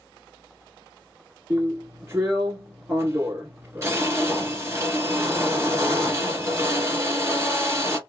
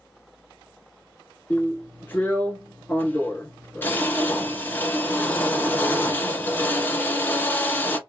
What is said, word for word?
to drill on door.